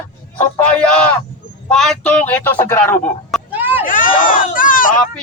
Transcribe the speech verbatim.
supaya patung itu segera rubuh. Ya, tapi